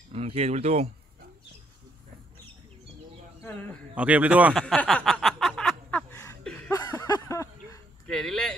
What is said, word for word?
Okey, boleh turun. Okey, boleh turun. Okey, relax.